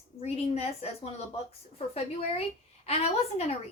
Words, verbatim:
reading this as one of the books for February, and I wasn't going to read